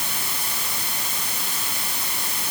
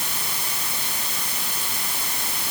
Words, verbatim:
(no speech)